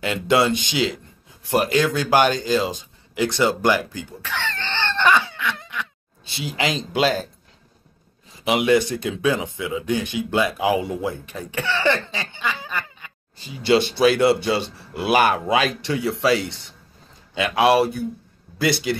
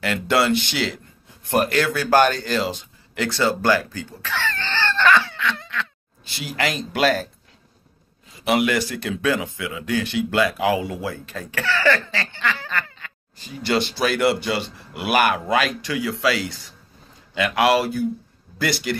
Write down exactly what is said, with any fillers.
and done shit for everybody else except black people. She ain't black unless it can benefit her. Then she black all the way, cake. She just straight up just lie right to your face, and all you biscuit